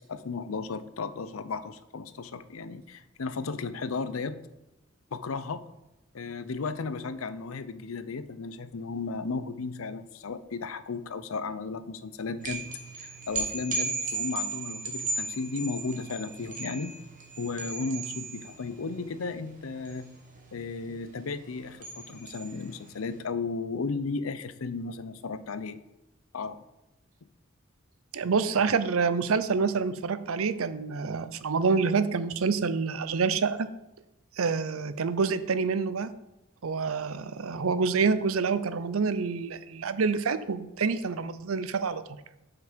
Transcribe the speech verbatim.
ألفين وحداشر تلتاشر اربعتاشر خمستاشر يعني لأن فترة الانحدار ديت بكرهها. آه، دلوقتي أنا بشجع المواهب الجديدة ديت لأن أنا شايف إن هم موهوبين فعلا، سواء بيضحكوك أو سواء عملوا لك مسلسلات جد أو أفلام جد، فهم عندهم موهبة التمثيل دي موجودة فعلا فيهم يعني. و- وأنا مبسوط بيها. طيب قول لي كده أنت، آه، تابعت إيه آخر فترة مثلا من المسلسلات، أو قول لي آخر فيلم مثلا اتفرجت عليه عربي. بص، اخر مسلسل مثلا اتفرجت عليه كان آه، في رمضان اللي فات، كان مسلسل اشغال شقه. آه، كان الجزء الثاني منه بقى. هو هو جزئين. الجزء الاول كان رمضان ال- اللي قبل اللي فات، والتاني كان رمضان اللي فات على طول.